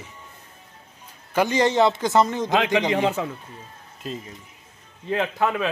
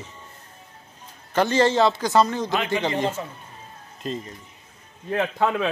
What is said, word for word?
कल ही आई आपके सामने उतरी थी? कल हमारे सामने उतरी है। ठीक है जी। ये अट्ठानवे